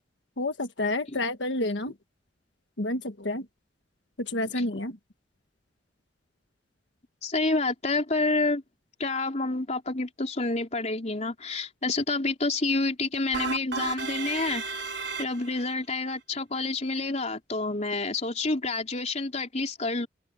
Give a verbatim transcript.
हो सकता है, ट्राई कर लेना, बन सकता है, कुछ वैसा नहीं है। सही बात है, पर क्या मम्मी पापा की भी तो सुननी पड़ेगी ना। वैसे तो अभी तो सीयूईटी के मैंने भी एग्जाम देने हैं, फिर अब रिजल्ट आएगा, अच्छा कॉलेज मिलेगा, तो मैं सोच रही हूँ ग्रेजुएशन तो एटलीस्ट कर लूँ।